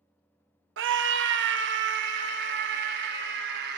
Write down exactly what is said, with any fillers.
(no speech)